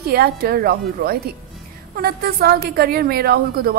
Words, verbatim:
के एक्टर राहुल रॉय थे। उनतीस साल के करियर में राहुल को